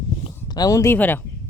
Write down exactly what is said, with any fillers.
ઊંધી ભરાવ.